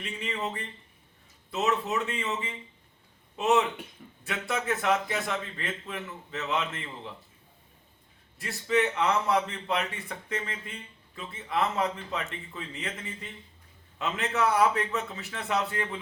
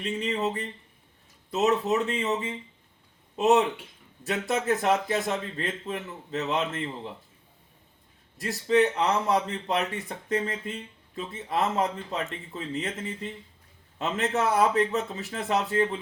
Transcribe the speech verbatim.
नहीं होगी, तोड़ फोड़ नहीं होगी और जनता के साथ कैसा भी भेदपूर्ण व्यवहार नहीं होगा। जिस पे आम आदमी पार्टी सत्ते में थी, क्योंकि आम आदमी पार्टी की कोई नीयत नहीं थी। हमने कहा आप एक बार कमिश्नर साहब से ये